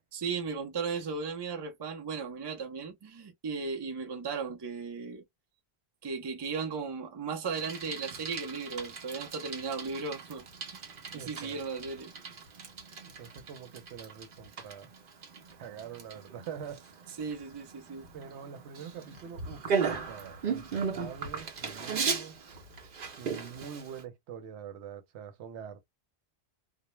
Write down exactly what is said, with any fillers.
Sí, me contaron eso, una amiga re fan, bueno, mi novia también, y, y me contaron que, que, que, que iban como más adelante de la serie que el libro, todavía no está terminado el libro, y sí siguieron la Exacto. serie. Entonces como que se la recontra cagaron, la verdad. Sí, sí, sí, sí, sí. Pero los primeros capítulos, uff, ¿Qué onda? o sea, ¿Mm? No, no, no. impecable, fluido, y muy buena historia, la verdad. O sea, son arte.